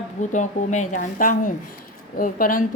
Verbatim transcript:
भूतों को मैं जानता हूँ, परंतु